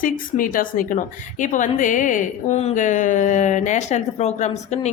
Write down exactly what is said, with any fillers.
Six metres நிற்கணும். இப்போ வந்து உங்கள் நேஷ்னல் ஹெல்த் ப்ரோக்ராம்ஸ்க்கு